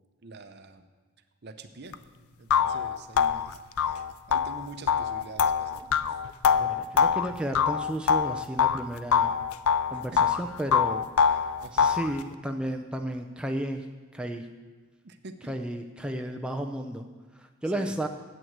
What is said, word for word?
la, la chipié. Entonces ahí, ahí tengo muchas posibilidades. Bueno, yo no quería quedar tan sucio así en la primera conversación, pero sí, también, también caí, caí, caí, caí en el bajo mundo. Yo les estaba